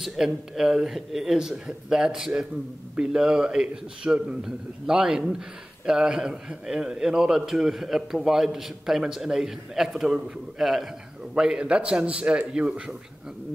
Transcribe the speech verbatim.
and uh, is that uh, below a certain line, uh, in order to uh, provide payments in an equitable uh, way. In that sense, uh, you